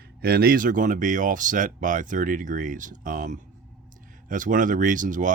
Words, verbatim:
and these are going to be offset by thirty degrees. Um, that's one of the reasons why